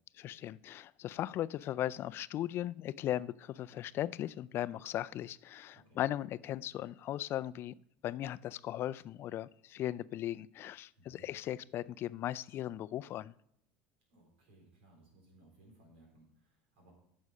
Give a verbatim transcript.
Ich verstehe. Also Fachleute verweisen auf Studien, erklären Begriffe verständlich und bleiben auch sachlich. Meinungen erkennst du an Aussagen wie bei mir hat das geholfen oder fehlende Belegen. Also echte Experten geben meist ihren Beruf an. Okay, klar, das muss ich mir auf jeden Fall merken. Aber